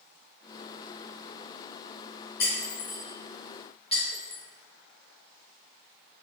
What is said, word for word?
(no speech)